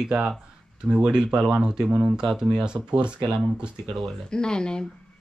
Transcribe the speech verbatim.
का तुम्ही वडील पहलवान होते म्हणून का तुम्ही असं फोर्स केला म्हणून कुस्तीकडे वळलात? नाही नाही